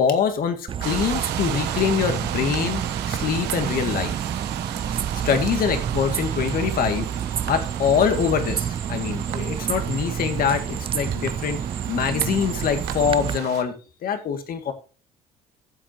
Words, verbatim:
Pause on screens to reclaim your brain, sleep, and real life. Studies and experts in twenty twenty-five are all over this. I mean, it's not me saying that, it's like different magazines like Forbes and all. They are posting. Co-